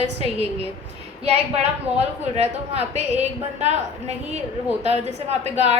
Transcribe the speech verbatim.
चाहिए, या एक बड़ा मॉल खुल रहा है तो वहाँ पे एक बंदा नहीं होता, जैसे वहाँ पे गार्ड